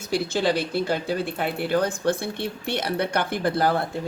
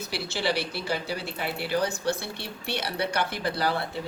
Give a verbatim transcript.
Spiritual awakening करते हुए दिखाई दे रहे हो। इस पर्सन की भी अंदर काफ़ी बदलाव आते हुए